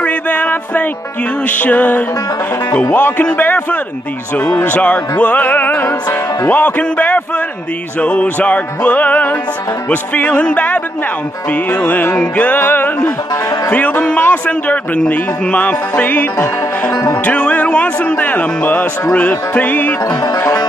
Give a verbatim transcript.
then I think you should go walking barefoot in these Ozark woods. Walking barefoot in these Ozark woods. Was feeling bad, but now I'm feeling good. Feel the moss and dirt beneath my feet. Do it once and then I must repeat.